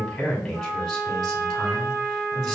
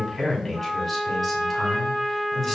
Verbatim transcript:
inherent nature of space and time, and the